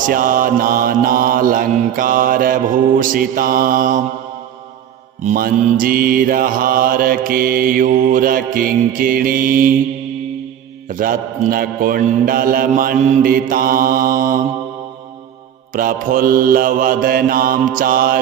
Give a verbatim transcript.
नानालङ्कारभूषिताम् मञ्जीरहारकेयूरकिङ्किणी रत्नकुण्डलमण्डिताम् प्रफुल्लवदनां च